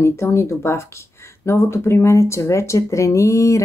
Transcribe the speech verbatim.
добавки. Новото при мен е, че вече тренирам.